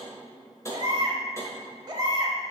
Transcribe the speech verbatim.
(no speech)